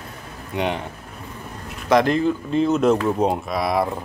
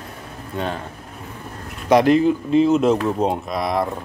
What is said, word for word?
Nah, tadi ini udah gue bongkar